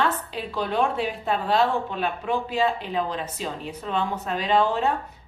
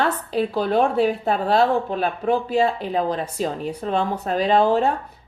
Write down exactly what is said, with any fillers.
El color debe estar dado por la propia elaboración y eso lo vamos a ver ahora